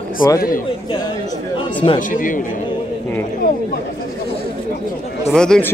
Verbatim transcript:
وهذا اسمع ماشي ديالي دابا هذا